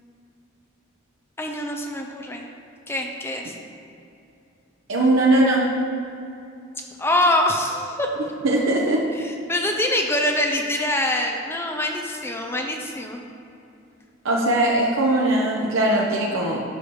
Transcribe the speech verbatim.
Ay, no, no se me ocurre. ¿Qué? ¿Qué es? Es una nana. ¡Oh! Pero no tiene corona literal. No, malísimo, malísimo. O sea, es como una, claro, tiene como